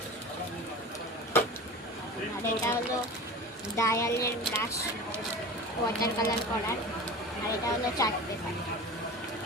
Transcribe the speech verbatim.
আর এটা হলো ডায়ালের brush water colour করার, আর এটা হলো চার্ট পেপার।